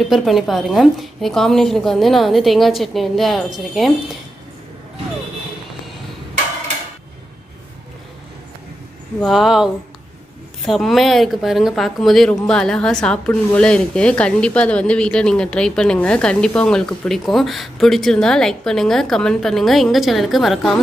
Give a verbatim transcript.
Prepare பண்ணி பாருங்கள். இந்த காம்பினேஷனுக்கு வந்து நான் வந்து தேங்காய் சட்னி வந்து வச்சுருக்கேன். வாவ், செம்மையாக இருக்குது பாருங்கள். பார்க்கும்போதே ரொம்ப அழகாக சாப்பிடும் போல் இருக்குது. கண்டிப்பாக அதை வந்து வீட்டில் நீங்கள் ட்ரை பண்ணுங்கள். கண்டிப்பாக உங்களுக்கு பிடிக்கும். பிடிச்சிருந்தா லைக் பண்ணுங்கள், கமெண்ட் பண்ணுங்கள். எங்கள் சேனலுக்கு மறக்காமல்